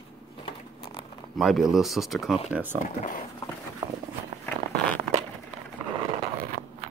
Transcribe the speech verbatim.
Might be a little sister company or something.